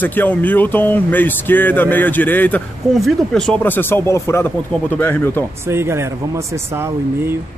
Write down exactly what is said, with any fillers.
Esse aqui é o Milton, meia esquerda, é. meia direita. Convida o pessoal para acessar o bola furada ponto com ponto br, Milton. Isso aí, galera. Vamos acessar o e-mail.